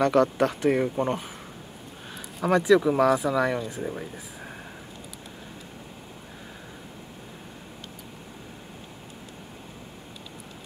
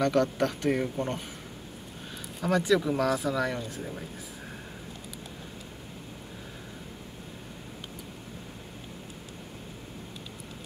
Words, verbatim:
なかったという、このあまり強く回さないようにすればいいです。